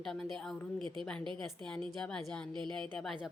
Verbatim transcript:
मिनिटांमध्ये आवरून घेते, भांडे घासते आणि ज्या भाज्या आणलेल्या आहे त्या भाज्या